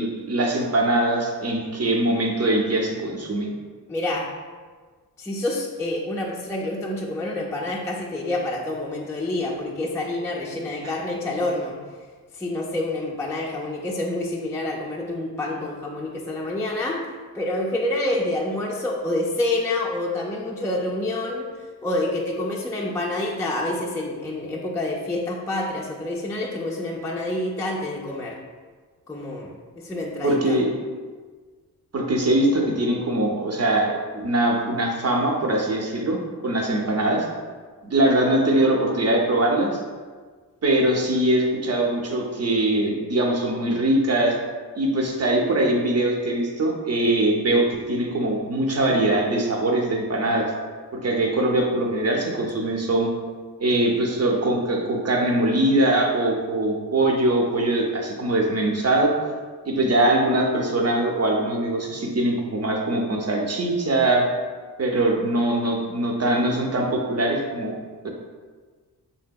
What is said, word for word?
las empanadas, ¿en qué momento del día se consumen? Mirá, si sos eh, una persona que le gusta mucho comer una empanada, es casi te diría para todo momento del día, porque es harina rellena de carne hecha al horno. Si no sé, una empanada de jamón y queso es muy similar a comerte un pan con jamón y queso a la mañana, pero en general es de almuerzo o de cena, o también mucho de reunión, o de que te comes una empanadita, a veces en, en época de fiestas patrias o tradicionales, te comes una empanadita antes de comer, como es una entradita. Porque, porque sí he visto que tienen como, o sea, una, una fama, por así decirlo, con las empanadas. La verdad no he tenido la oportunidad de probarlas, pero sí he escuchado mucho que, digamos, son muy ricas y pues ahí por ahí en videos que he visto, eh, veo que tienen como mucha variedad de sabores de empanadas, porque aquí en Colombia por lo general se consumen son, eh, pues, son con, ca- con carne molida o, o pollo, pollo así como desmenuzado, y pues ya algunas personas o algunos negocios sí tienen como más como con salchicha, pero no, no, no, tan, no son tan populares como